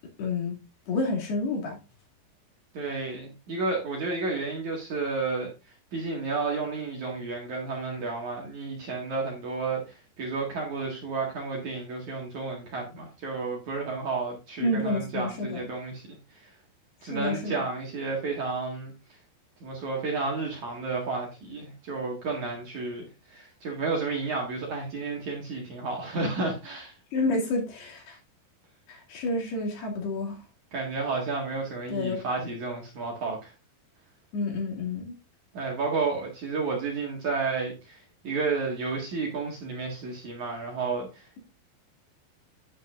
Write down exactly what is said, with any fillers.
嗯，不会很深入吧？对，一个我觉得一个原因就是，毕竟你要用另一种语言跟他们聊嘛，你以前的很多，比如说看过的书啊、看过的电影都是用中文看的嘛，就不是很好去嗯，跟他们没错，讲这些是的，东西，只是的，能是的。讲一些非常，怎么说，非常日常的话题，就更难去，就没有什么营养。比如说，哎，今天天气挺好，是没错，是是差不多。感觉好像没有什么意义，对，发起这种 small talk。嗯嗯嗯。哎，包括其实我最近在一个游戏公司里面实习嘛，然后